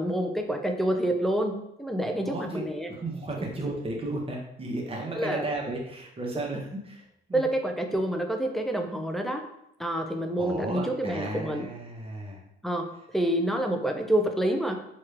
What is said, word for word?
Mua một cái quả cà chua thiệt luôn, cái mình để ngay trước Có mặt mình chứ, nè. quả cà chua thiệt luôn hả? Gì ảo ma Tức là Canada vậy? Rồi sao nữa? Tức là cái quả cà chua mà nó có thiết kế cái đồng hồ đó đó, ờ, thì mình mua mình đặt ngay Ủa? trước cái bàn của mình. À! Ờ, thì nó là một quả cà chua vật lý mà.